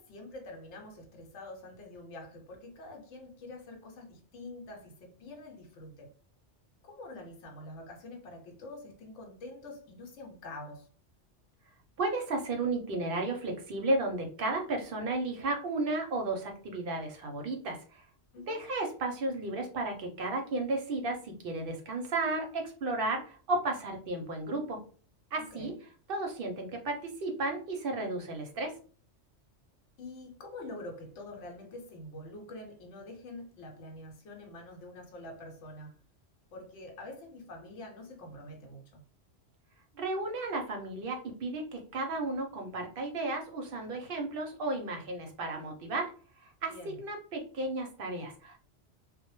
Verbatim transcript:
Siempre terminamos estresados antes de un viaje porque cada quien quiere hacer cosas distintas y se pierde el disfrute. ¿Cómo organizamos las vacaciones para que todos estén contentos y no sea un caos? Puedes hacer un itinerario flexible donde cada persona elija una o dos actividades favoritas. Deja espacios libres para que cada quien decida si quiere descansar, explorar o pasar tiempo en grupo. Ok. Así, todos sienten que participan y se reduce el estrés. ¿Y cómo logro que todos realmente se involucren y no dejen la planeación en manos de una sola persona? Porque a veces mi familia no se compromete mucho. Reúne a la familia y pide que cada uno comparta ideas usando ejemplos o imágenes para motivar. Bien. Asigna pequeñas tareas.